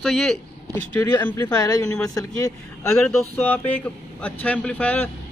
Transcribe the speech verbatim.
तो ये studio amplifier है यूनिवर्सल की। अगर दोस्तों आप एक अच्छा एम्पलीफायर